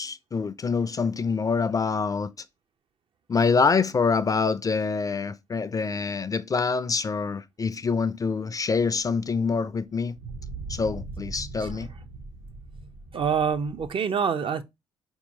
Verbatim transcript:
to, to know something more about my life or about the, the the plans, or if you want to share something more with me, so please tell me. Um, okay, no, I